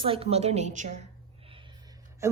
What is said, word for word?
like Mother Nature.